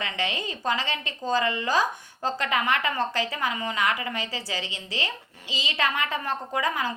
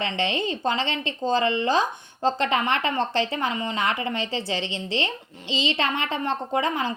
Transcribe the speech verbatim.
అండి. ఈ పొనగంటి కూరల్లో ఒక టమాటా మొక్క అయితే మనము నాటడం అయితే జరిగింది. ఈ టమాటా మొక్క కూడా మనం